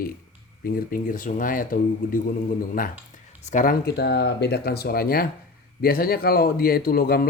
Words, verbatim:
pinggir-pinggir sungai atau di gunung-gunung. Nah, sekarang kita bedakan suaranya. Biasanya kalau dia itu logam